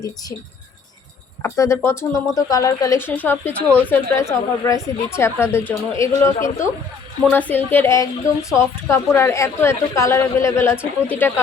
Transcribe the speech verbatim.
দিচ্ছি আপনাদের পছন্দ মতো কালার কালেকশন সব কিছু হোলসেল প্রাইস অফার প্রাইসে দিচ্ছে আপনাদের জন্য। এগুলো কিন্তু মোনা সিল্কের একদম সফট কাপড় আর এত এত কালার অ্যাভেলেবেল আছে, প্রতিটা